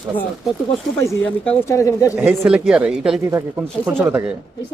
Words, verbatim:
কত কষ্ট পাইছি আমি কাগজ ছাড়া যেমন এই ছেলে কি আর ইতালিতে থাকে কোন কোন শহরে থাকে